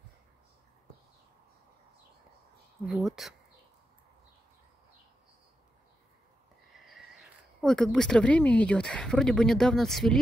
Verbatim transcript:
Вот. Ой, как быстро время идет. Вроде бы недавно цвели.